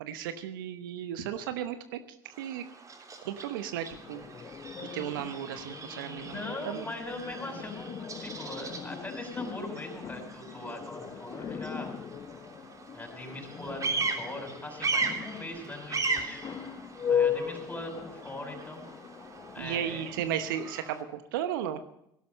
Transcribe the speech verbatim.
parecia que você não sabia muito bem que, que compromisso, né? Tipo, de ter um namoro assim com você amigo. Não, mas eu mesmo assim, eu não, tipo, até nesse namoro mesmo, cara, que eu tô agora, eu já, já dei minhas puladas por fora, assim, mas no começo, né, no início, eu já dei minhas puladas por fora, então... É... E aí, você, mas você, você acabou cortando ou não?